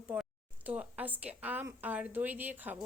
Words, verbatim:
পরে। তো আজকে আম আর দই দিয়ে খাবো।